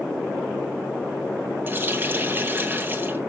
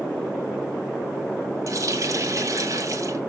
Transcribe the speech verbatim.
(no speech)